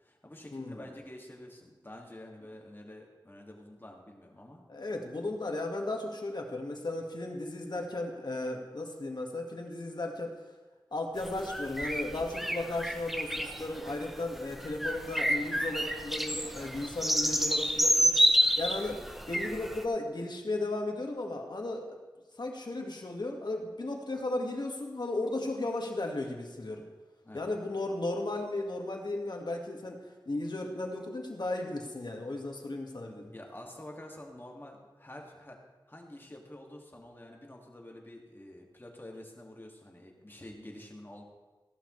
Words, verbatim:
Ya bu şekilde Hı. bence geliştirebilirsin. Daha önce yani böyle öneride, öneride bulundular mı bilmiyorum ama. Evet, bulundular. Ya ben daha çok şöyle yapıyorum. Mesela film dizi izlerken e, nasıl diyeyim mesela film dizi izlerken altyazı açmıyorum. Yani daha çok kulak aşinalı olsun istiyorum. Ayrıca e, telefonumda İngilizce olarak kullanıyorum. E, bilgisayarda İngilizce olarak kullanıyorum. Yani hani belli bir noktada gelişmeye devam ediyorum ama hani sanki şöyle bir şey oluyor. Hani bir noktaya kadar geliyorsun, hani orada çok yavaş ilerliyor gibi hissediyorum. Yani bu norm, normal mi, normal değil mi? Yani belki sen İngilizce öğretmenliği okuduğun için daha iyi bilirsin yani. O yüzden sorayım sana dedim. Ya aslına bakarsan normal her, her hangi işi yapıyor olursan ol yani bir noktada böyle bir e, plato evresine vuruyorsun. Hani bir şey gelişimin ol,